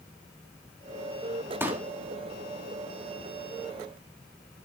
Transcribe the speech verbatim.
(no speech)